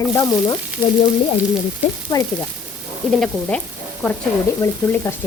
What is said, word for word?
രണ്ടോ മൂന്നോ വലിയ ഉള്ളി അരിഞ്ഞെടുത്ത് വഴറ്റുക. ഇതിൻ്റെ കൂടെ കുറച്ചുകൂടി വെളുത്തുള്ളി ക്രഷ്